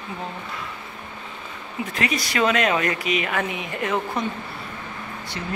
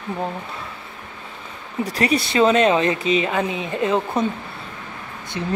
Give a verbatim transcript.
뭐 근데 되게 시원해요. 여기 안이 에어컨 지금